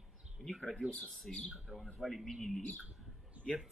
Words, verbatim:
У них родился сын, которого назвали Менелик. И этот